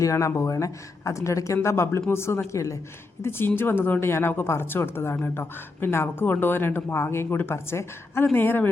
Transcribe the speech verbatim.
കാണാൻ പോവുകയാണ്. അതിൻ്റെ ഇടയ്ക്ക് എന്താ ബബിൾ മൂസ് എന്നൊക്കെയല്ലേ. ഇത് ചിഞ്ചു വന്നതുകൊണ്ട് ഞാൻ അവൾക്ക് പറിച്ചു കൊടുത്തതാണ് കേട്ടോ. പിന്നെ അവൾക്ക് കൊണ്ടുപോകാൻ രണ്ട് മാങ്ങയും കൂടി പറിച്ചേ. അത് നേരെ